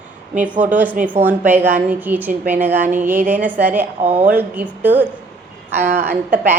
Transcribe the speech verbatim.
మీ photos మీ ఫోన్పై కానీ key chain పైన కానీ ఏదైనా సరే ఆల్ గిఫ్ట్ అంత ప్యాక్